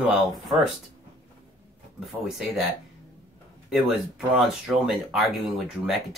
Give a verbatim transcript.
Well, first, before we say that, it was Braun Strowman arguing with Drew McIntyre